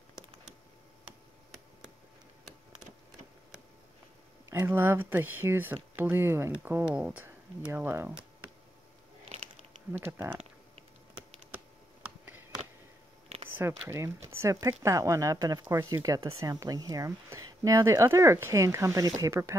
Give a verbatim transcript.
I love the hues of blue and gold, yellow. Look at that. So pretty. So pick that one up, and of course you get the sampling here. Now the other K and Company paper pen